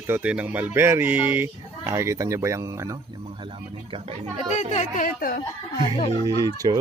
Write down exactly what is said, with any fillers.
Ito, ito yung mulberry. Nakikita niyo ba yung, ano, yung mga halaman yung kakainin ito? Ito, ito, ito, ito.